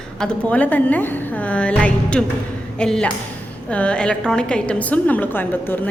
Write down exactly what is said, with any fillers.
അതുപോലെ തന്നെ ലൈറ്റും എല്ലാം ഇലക്ട്രോണിക് ഐറ്റംസും നമ്മൾ കോയമ്പത്തൂരിൽ നിന്ന്